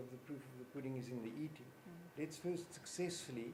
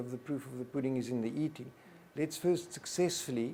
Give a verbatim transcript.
The proof of the pudding is in the eating. Mm. Let's first successfully